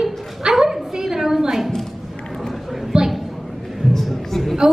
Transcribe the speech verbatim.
I wouldn't say that I was like, like, oh.